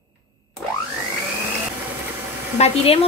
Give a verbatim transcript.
Batiremos